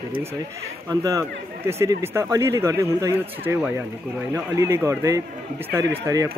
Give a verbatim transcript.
Experience है। अन्त त्यसरी बिस्तारै अलिअलि गर्दै हुन त यो छिटै भइहाल्ने कुरो होइन, अलिअलि गर्दै बिस्तारै बिस्तारै